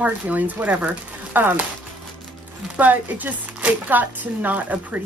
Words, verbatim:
hard feelings, whatever. Um, but it just, it got to not a pretty